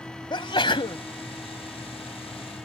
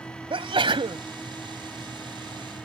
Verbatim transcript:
(no speech)